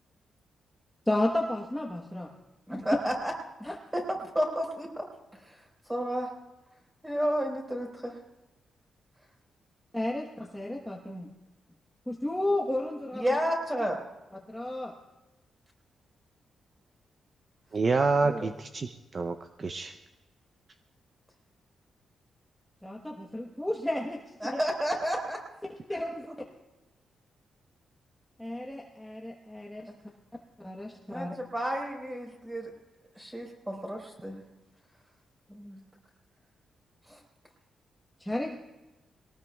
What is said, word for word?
Tahta pasna basra. Sonra ja, ini terus. Eret kaseret atın. Kuşu gorun zora. Ya çağır. Atra. Ya gittikçi ama geç. Tahta basra. Kuş eret. Ere ere ere. Значи багийн хэлдгээр шил болроо штэ. Чариг